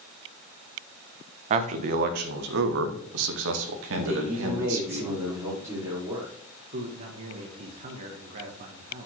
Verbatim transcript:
After the election was over, a successful candidate ended speed. Someone who helped do their work. Food not merely appeased hunger and gratified the palate.